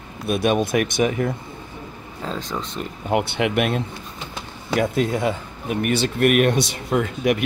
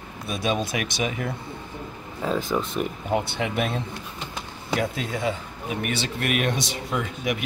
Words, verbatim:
the double tape set here. That is so sweet. The Hawks headbanging. Got the uh, the music videos for W